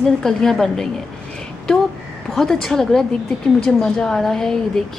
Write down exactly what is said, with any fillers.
कलियाँ बन रही हैं, तो बहुत अच्छा लग रहा है देख देख के, मुझे मज़ा आ रहा है। ये देखिए